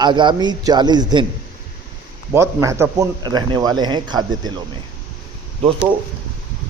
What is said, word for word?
आगामी चालीस दिन बहुत महत्वपूर्ण रहने वाले हैं खाद्य तेलों में। दोस्तों,